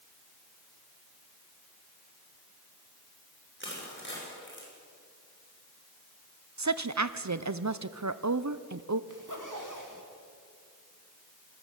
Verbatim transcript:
Such an accident as must occur over and over.